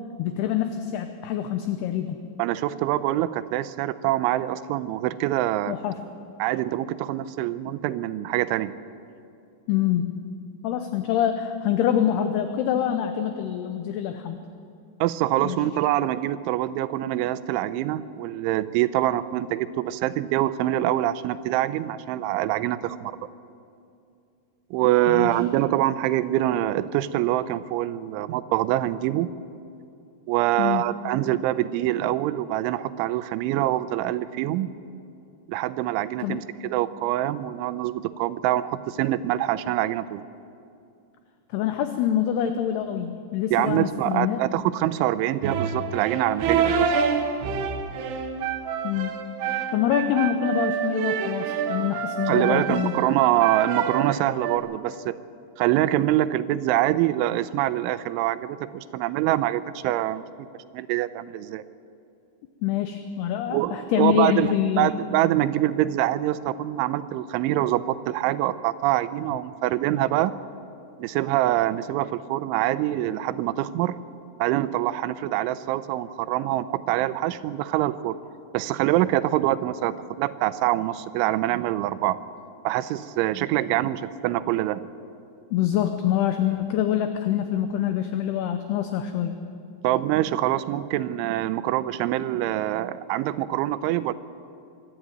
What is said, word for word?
بتقريبا نفس السعر، حاجه وخمسين تقريبا. انا شفت بقى، بقول لك هتلاقي السعر بتاعهم عالي اصلا، وغير كده هو حرف. عادي انت ممكن تاخد نفس المنتج من حاجه تانية. امم خلاص ان شاء الله هنجربه النهارده وكده بقى، انا اعتمد الموتزاريلا الحمد. بس خلاص، وانت بقى على ما تجيب الطلبات دي اكون انا جهزت العجينه، والدقيق طبعا هكون انت جبته، بس هات الدقيق والخميره الاول عشان ابتدي اعجن، عشان الع- العجينه تخمر بقى. ماشي. وعندنا طبعا حاجه كبيره، التوست اللي هو كان فوق المطبخ ده هنجيبه، امم وانزل بقى بالدقيق الاول، وبعدين احط عليه الخميره وافضل اقلب فيهم لحد ما العجينه طب تمسك كده والقوام، ونقعد نظبط القوام بتاعه، ونحط سنه ملح عشان العجينه تظبط. طب انا حاسس ان الموضوع ده هيطول قوي، يا لسه عم بقى اسمع، هت- هنستخدمه. هتاخد خمسة وأربعين دقيقه بالظبط العجينه على ما تجهز اصلا. امم طب ما رايك نعمل مكرونه بقى بشاميل بقى وخلاص، لان انا حاسس الموضوع خلي ده بالك هيطول. المكرونه المكرونه سهله برضه، بس خليني اكمل لك البيتزا عادي. لا اسمع للاخر، لو عجبتك قشطه نعملها، ما عجبتكش نشوف البشاميل دي هتعمل ازاي. ماشي. هو ولا- هو هتعمل ايه بعد يعني في ما ال... بعد بعد ما تجيب البيتزا عادي يا اسطى، اكون عملت الخميره وظبطت الحاجه وقطعتها عجينه ومفردينها بقى، نسيبها نسيبها في الفرن عادي لحد ما تخمر. بعدين نطلعها، نفرد عليها الصلصه ونخرمها ونحط عليها الحشو وندخلها الفرن. بس خلي بالك هي هتاخد وقت، مثلا هتاخد لها بتاع ساعه ونص كده على ما نعمل الاربعه، فحاسس شكلك جعان ومش هتستنى كل ده. بالظبط، ما هو عشان كده بقول لك خلينا في المكرونه البشاميل بقى، هتكون اسرع شويه. طب ماشي خلاص، ممكن آه، المكرونه بشاميل. آه، عندك مكرونه طيب ولا؟